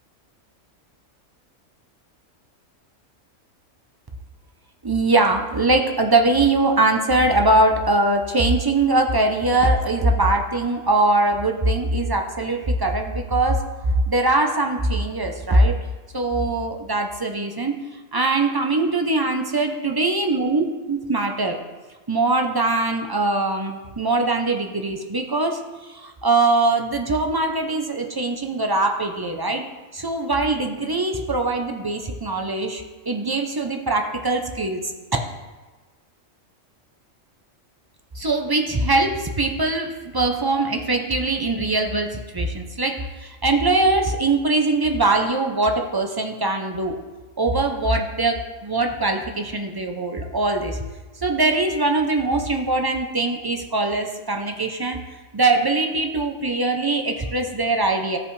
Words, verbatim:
Yeah, like uh, the way you answered about uh, changing a career is a bad thing or a good thing is absolutely correct because there are some changes, right? So that's the reason. And coming to the answer, today many things matter more than um, more than the degrees because uh, the job market is changing rapidly, right? So while degrees provide the basic knowledge, it gives you the practical skills, so which helps people perform effectively in real world situations. Like employers increasingly value what a person can do over what their what qualification they hold, all this. So there is one of the most important thing is called as communication, the ability to clearly express their idea